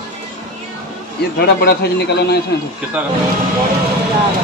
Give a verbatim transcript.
ये थोड़ा बड़ा साइज निकालना है इसमें कितना